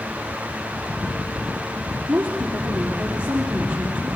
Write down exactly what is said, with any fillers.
Most people believe that some